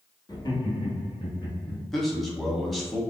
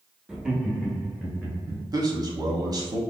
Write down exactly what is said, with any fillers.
This as well as full